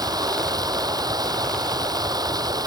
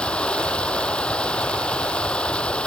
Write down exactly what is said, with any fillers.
(no speech)